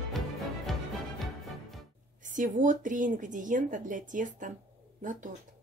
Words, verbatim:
Всего три ингредиента для теста на торт.